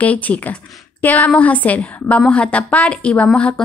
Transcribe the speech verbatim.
Ok, chicas. ¿Qué vamos a hacer? Vamos a tapar y vamos a